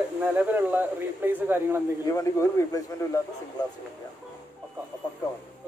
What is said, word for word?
നിലവിലുള്ള റീപ്ലേസ് കാര്യങ്ങൾ എന്തെങ്കിലും? ഈ വണ്ടിക്ക് ഒരു റീപ്ലേസ്മെന്റും ഇല്ലാത്ത സിംഗിൾ ആർ സി വണ്ടിയാണ്. പക്ക പക്ക വണ്ടി.